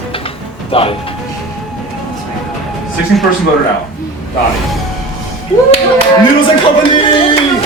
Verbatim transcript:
Dottie. sixteenth person voted out. Dottie. Woo! Noodles and Company!